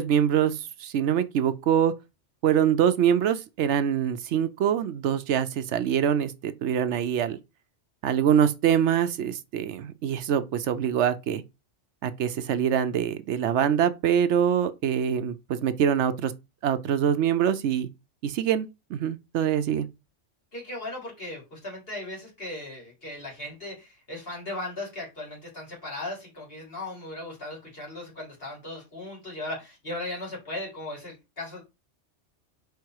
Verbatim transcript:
Miembros, si no me equivoco, fueron dos miembros, eran cinco, dos ya se salieron, este, tuvieron ahí al algunos temas, este, y eso, pues, obligó a que a que se salieran de de la banda, pero, em, pues, metieron a otros a otros dos miembros y y siguen, ujú, todavía siguen. Qué qué bueno, porque justamente hay veces que que la gente es fan de bandas que actualmente están separadas y como que dices: "No, me hubiera gustado escucharlos cuando estaban todos juntos y ahora y ahora ya no se puede", como es el caso